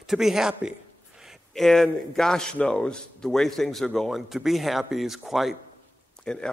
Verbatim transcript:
to be happy. And gosh knows, the way things are going, to be happy is quite an effort.